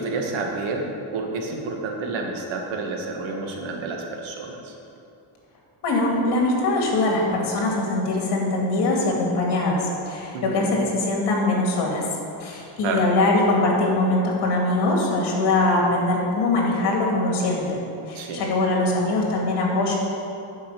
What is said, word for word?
gustaría saber por qué es importante la amistad para el desarrollo emocional de las personas. Bueno, la amistad ayuda a las personas a sentirse entendidas y acompañadas, lo que hace que se sientan menos solas. Y Claro, hablar y compartir momentos con amigos ayuda a aprender cómo manejar lo que uno siente, ya que sí. bueno, los amigos también apoyan